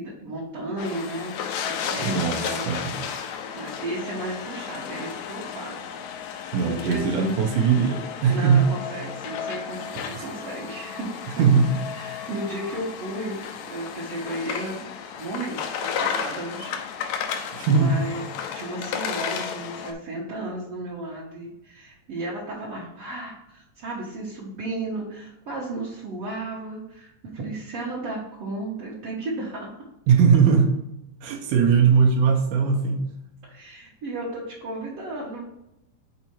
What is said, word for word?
montanha, né? Esse é mais puxado, é puxado. Não, porque você já não conseguiria. Não, não consegue, se você consegue. No dia que eu fui, eu pensei que eu ia morrer. Mas tinha uma senhora de sessenta anos no meu lado e, e ela estava lá, ah, sabe, assim, subindo, quase não suava. Eu falei, se ela dá conta, eu tenho que dar. Serviu de motivação, assim. E eu tô te convidando.